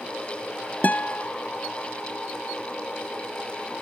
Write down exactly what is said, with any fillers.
(no speech)